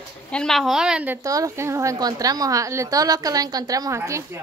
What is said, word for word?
El más joven de todos los que nos encontramos, de todos los que los encontramos aquí.